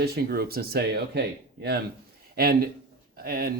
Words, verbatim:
Groups and say, okay, um, and and